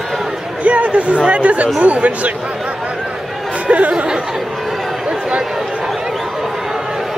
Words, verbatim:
Yeah, because his no, head doesn't, doesn't move and just like.